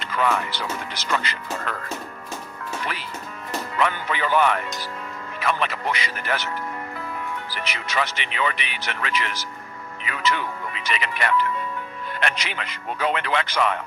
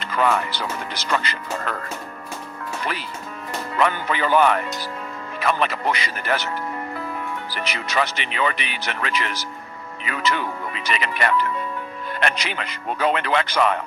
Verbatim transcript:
Cries over the destruction are heard. Flee, run for your lives, become like a bush in the desert. Since you trust in your deeds and riches, you too will be taken captive, and Cheamish will go into exile.